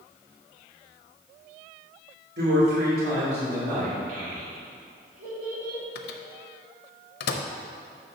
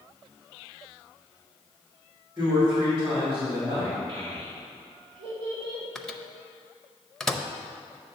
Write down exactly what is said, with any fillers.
Two or three times in the night.